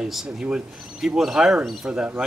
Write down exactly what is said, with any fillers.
And he would, people would hire him for that, right?